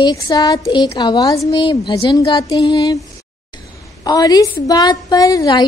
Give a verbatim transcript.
एक साथ एक आवाज में भजन गाते हैं और इस बात पर